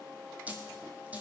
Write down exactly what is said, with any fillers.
(no speech)